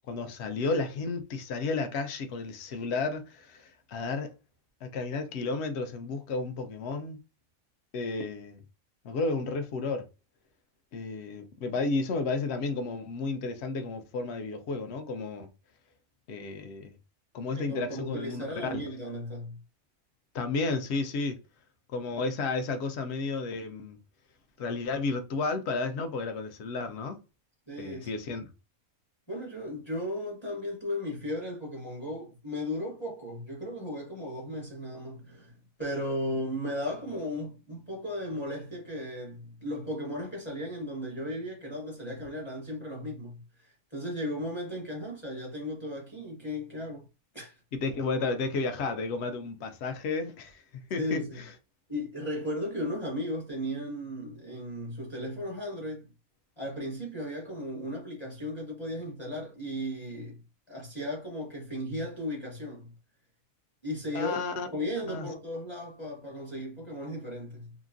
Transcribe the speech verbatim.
Cuando salió, la gente salía a la calle con el celular a dar, a caminar kilómetros en busca de un Pokémon. Eh, Me acuerdo que un re furor. Eh, me pare- y eso me parece también como muy interesante como forma de videojuego, ¿no? Como, eh, como esta Sí, como, interacción como con el mundo utilizar el real. ambiente donde está. También, sí, sí. Como esa, esa cosa medio de mm, realidad virtual, para vez no, porque era con el celular, ¿no? Eh, Sí, Sigue sí. siendo. Bueno, yo, yo también tuve mi fiebre del Pokémon Go. Me duró poco. Yo creo que jugué como dos meses nada más. Pero me daba como un, un poco de molestia que los Pokémones que salían en donde yo vivía, que era donde salía a caminar, eran siempre los mismos. Entonces llegó un momento en que, ajá, o sea, ya tengo todo aquí, ¿y qué, qué hago? Y tenés que, ponerte- tenés que viajar, tenés que comprarte un pasaje. Sí, sí. Y recuerdo que unos amigos tenían en sus teléfonos Android, al principio había como una aplicación que tú podías instalar y hacía como que fingía tu ubicación. Y se iban Ah, moviendo por todos lados para conseguir Pokémones diferentes.